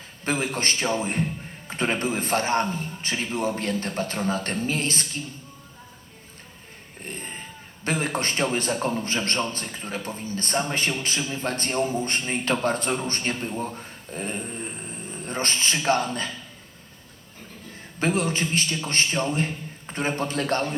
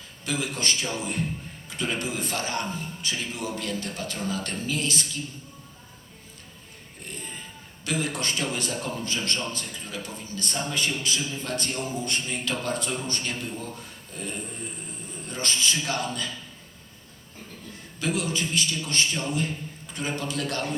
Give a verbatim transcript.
Były kościoły, które były farami, czyli były objęte patronatem miejskim. Były kościoły zakonów żebrzących, które powinny same się utrzymywać z jałmużny i to bardzo różnie było yy, rozstrzygane. Były oczywiście kościoły, które podlegały